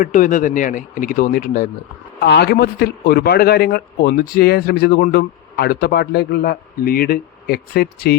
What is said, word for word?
പെട്ടു എന്ന് തന്നെയാണ് എനിക്ക് തോന്നിയിട്ടുണ്ടായിരുന്നത്. ആകെ മൊത്തത്തിൽ ഒരുപാട് കാര്യങ്ങൾ ഒന്നിച്ചു ചെയ്യാൻ ശ്രമിച്ചതുകൊണ്ടും അടുത്ത പാട്ടിലേക്കുള്ള ലീഡ് എക്സൈറ്റ് ചെയ്യും